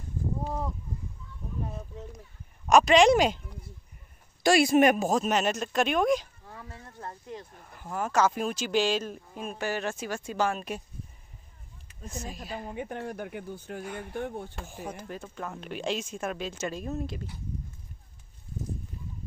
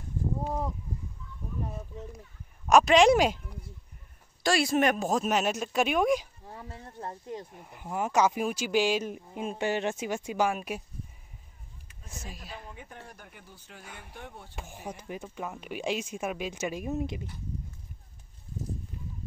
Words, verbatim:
वो अप्रैल में। अप्रैल में जी। तो इसमें बहुत मेहनत करी होगी। हाँ मेहनत लगती है उसमें तो। हाँ काफी ऊंची बेल, हाँ। इन पे रस्सी वस्सी बांध के सही खत्म हो गए इतने में उधर के दूसरे हो जाएगा, तो बहुत छोटे हैं। तो प्लांट इसी तरह बेल चढ़ेगी उनके भी।